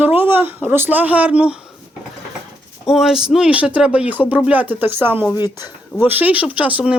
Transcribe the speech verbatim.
Здорова, росла гарно. Ось, ну і ще треба їх обробляти так само від вошей, щоб часом не